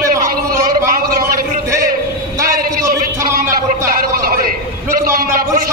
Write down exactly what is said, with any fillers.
ভাঙুর ভাঙুর আমাদের বিরুদ্ধে দায়েরকৃত মিথ্যা মামলা প্রত্যাহার করতে হবে, নতুবা আমরা